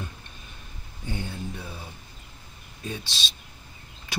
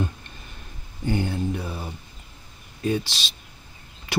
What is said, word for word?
and uh, it's